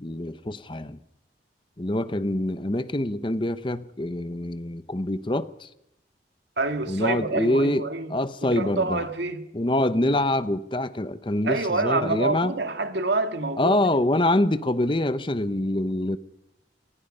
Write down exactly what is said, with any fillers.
الفسحه يعني، اللي هو كان اماكن اللي كان بيها فيها آه، كمبيوترات، ايوه ونقعد السايبر، ايوه ايوه ايه اه ايوه دي كانت السايبر ده، طبعا فين. ونقعد نلعب وبتاع. كان كان لسه ايوه ايوه صغير ما موجوده ايامها. لحد دلوقتي موجوده. اه وانا عندي قابليه يا باشا لل... لل-